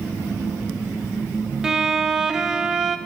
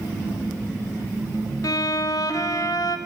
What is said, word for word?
(no speech)